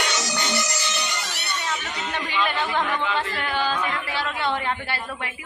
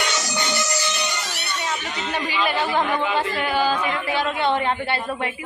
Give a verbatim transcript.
आप लोग कितना भीड़ लगा हुआ, हम लोगों का सिर्फ तैयार हो गया और यहाँ पे गाइस लोग बैठे